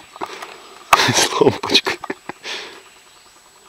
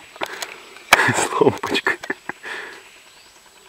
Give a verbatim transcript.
С лампочкой.